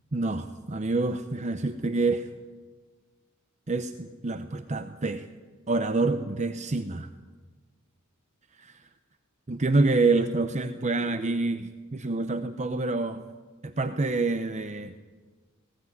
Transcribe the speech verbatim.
No, amigo, deja de decirte que es la respuesta D, orador de cima. Entiendo que las traducciones puedan aquí dificultarte un poco, pero es parte de,